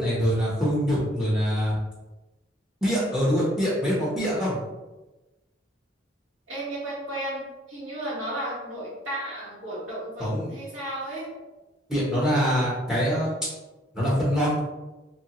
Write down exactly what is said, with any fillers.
này rồi là khuôn nhục, rồi là bịa, ờ đúng rồi, bịa, biết có bịa không? Em nghe quen quen, hình như là nó là nội tạng của động vật Không, hay sao ấy. bịa nó là cái ờ, nó là phân non.